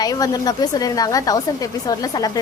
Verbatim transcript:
live வந்திருந்தப்போ சொல்லியிருந்தாங்க thousand எபிசோட்ல celebrate